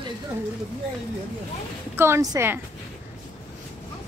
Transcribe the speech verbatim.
कौन से हैं?